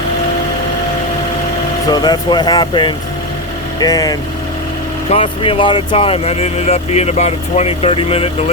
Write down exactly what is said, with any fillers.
So that's what happened, and cost me a lot of time. That ended up being about a twenty, thirty minute delay.